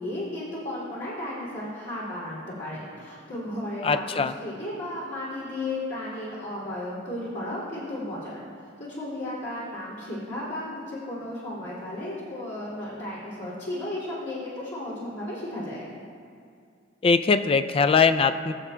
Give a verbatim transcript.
দিয়ে কিন্তু কল্পনায় ডাইনোসর হার বানাতে পারেন। তো ঘরের আচ্ছা। কাগজ কেটে বা মাটি দিয়ে প্রাণীর অবয়ব তৈরি করাও কিন্তু মজার। তো ছবি আঁকা, নাম শেখা বা হচ্ছে কোনো সময়কালে ডাইনোসর ছিল এসব নিয়ে কিন্তু সহজভাবে শেখা যায়। এই ক্ষেত্রে খেলায় নাতনি